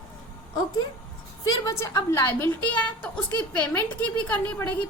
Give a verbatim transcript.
Okay. फिर बच्चे अब लायबिलिटी है तो उसकी पेमेंट की भी करनी पड़ेगी,